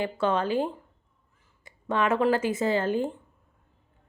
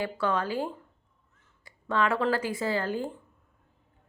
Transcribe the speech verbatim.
వేపుకోవాలి, మాడకుండా తీసేయాలి.